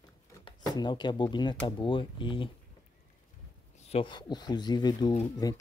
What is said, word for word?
Sinal que a bobina tá boa e só o fusível do ventilador